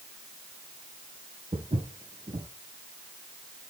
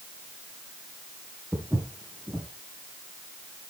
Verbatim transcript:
(no speech)